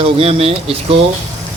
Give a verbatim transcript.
हो गया। मैं इसको